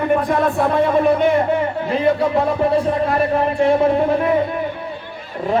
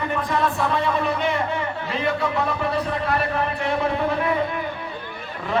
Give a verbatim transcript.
నిమిషాల సమయంలోనే మీ యొక్క బల ప్రదర్శన కార్యక్రమం చేయబడుతుందని